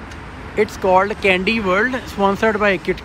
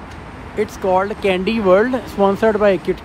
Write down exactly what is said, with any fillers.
It's called Candy World, sponsored by Kit